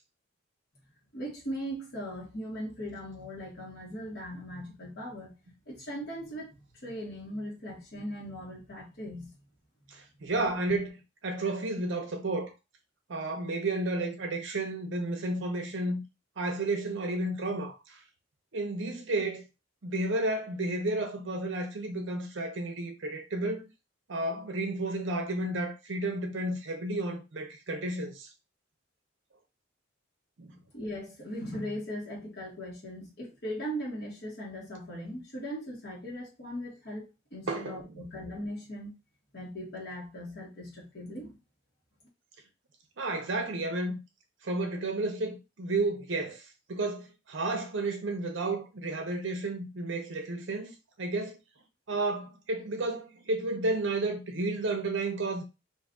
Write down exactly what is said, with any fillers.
which makes uh, human freedom more like a muscle than a magical power. It strengthens with training, reflection, and moral practice. Yeah, and it atrophies without support. Uh, maybe under like addiction, with misinformation, isolation, or even trauma. In these states, behavior behavior of a person actually becomes strikingly predictable, uh, reinforcing the argument that freedom depends heavily on mental conditions. Yes, which raises ethical questions. If freedom diminishes under suffering, shouldn't society respond with help instead of condemnation when people act self destructively? Ah, exactly. I mean, from a deterministic view, yes, because harsh punishment without rehabilitation makes little sense, I guess. Uh, it because it would then neither heal the underlying cause